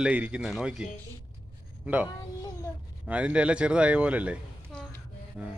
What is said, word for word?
അല്ലേ ഇരിക്കുന്നത് നോക്കി ഉണ്ടോ അതിൻ്റെ ഇല ചെറുതായ പോലല്ലേ ആ